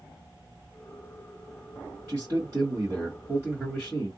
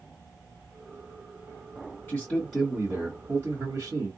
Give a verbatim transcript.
She stood dimly there, holding her machine.